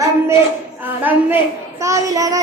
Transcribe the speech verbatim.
അടമ്മേ അടമ്മേ കാവിലക